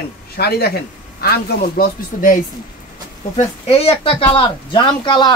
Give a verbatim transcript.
শাড়ি দেখেন uncommon blouse piece তো দেখাইছি। তো ফ্রেন্ডস এই একটা কালার জাম কালার